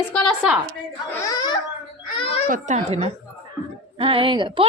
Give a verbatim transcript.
తీసుకొని వస్తా కొత్త అంటేనా ఏం కాదు.